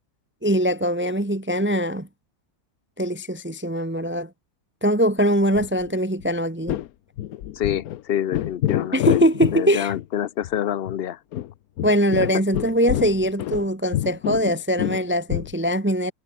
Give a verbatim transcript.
Y la comida mexicana, deliciosísima, en verdad. Tengo que buscar un buen restaurante mexicano aquí. Sí, sí, definitivamente. Definitivamente tienes que hacer eso algún día. Bueno, Lorenzo, entonces voy a seguir tu consejo de hacerme las enchiladas mineras.